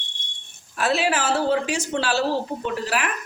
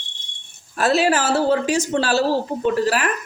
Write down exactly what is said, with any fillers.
அதுலேயே நான் வந்து ஒரு டீஸ்பூன் அளவு உப்பு போட்டுக்கிறேன்.